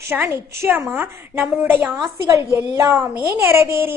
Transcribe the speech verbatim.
நிச்சயமா நம்மளுடைய ஆசைகள் எல்லாமே நிறைவேறி